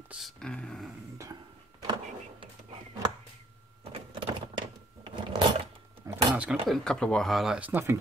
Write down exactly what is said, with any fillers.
and I don't know, I was going to put in a couple of white highlights, nothing